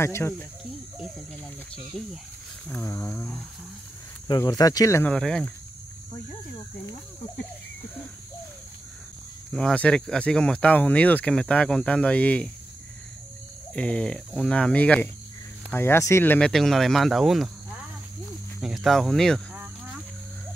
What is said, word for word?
Aquí es el de la lechería. Ah. Ajá. Pero cortar chiles no lo regaña. Pues yo digo que no. No va a ser así como Estados Unidos, que me estaba contando ahí eh, una amiga que allá sí le meten una demanda a uno. Ah, sí. En Estados Unidos.